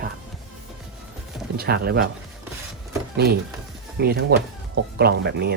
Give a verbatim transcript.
ฉากเป็นฉากเลยแบบนี่มีทั้งหมดหกกล่องแบบนี้